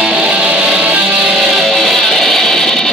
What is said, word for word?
(no speech)